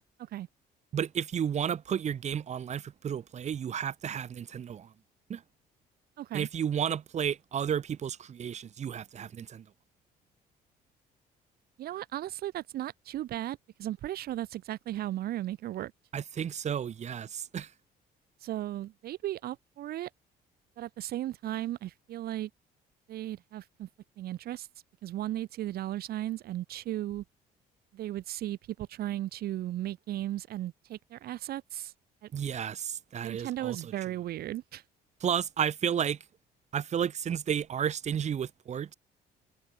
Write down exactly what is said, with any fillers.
Okay. But if you want to put your game online for people to play, you have to have Nintendo Online. Okay. And if you want to play other people's creations, you have to have Nintendo. You know what? Honestly, that's not too bad because I'm pretty sure that's exactly how Mario Maker worked. I think so, yes. So they'd be up for it, but at the same time, I feel like they'd have conflicting interests because one, they'd see the dollar signs, and two, they would see people trying to make games and take their assets. Yes, that Nintendo is Nintendo is very true. Weird. Plus, I feel like I feel like since they are stingy with ports,